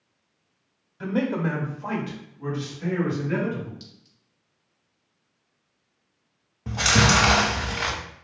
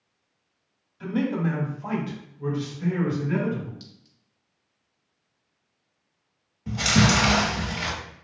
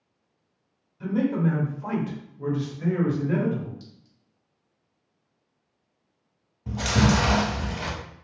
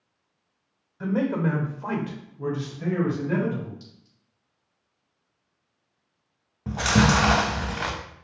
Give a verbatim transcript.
To make a man fight where despair is inevitable.